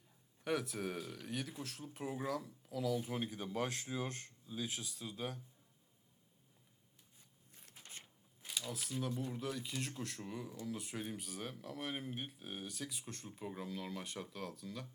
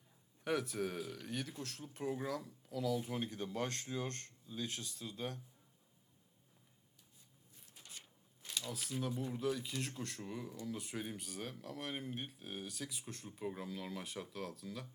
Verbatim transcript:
Evet, yedi koşulu program on altı on ikide başlıyor Leicester'da. Aslında burada ikinci koşu bu, onu da söyleyeyim size. Ama önemli değil. sekiz koşulu program normal şartlar altında.